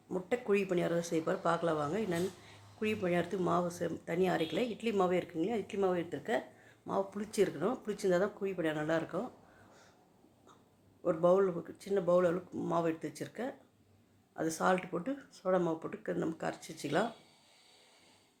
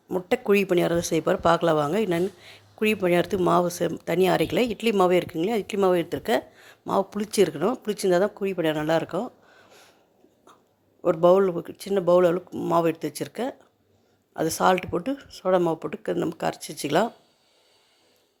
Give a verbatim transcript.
முட்டை குழி பணியாரம் செய்ய போகிற பார்க்கலாம் வாங்க. நான் குழி பணியாரத்துக்கு மாவு செ தனியாக அரைக்கல. இட்லி மாவே இருக்குங்களா, இட்லி மாவு எடுத்துருக்கேன். மாவு புளிச்சு இருக்கணும், புளிச்சிருந்தால் தான் குழி பணியாரம் நல்லாயிருக்கும். ஒரு பவுல், சின்ன பவுல் அளவுக்கு மாவு எடுத்து வச்சுருக்கேன். அது சால்ட்டு போட்டு சோடா மாவு போட்டு நம்ம கரைச்சி வச்சுக்கலாம்.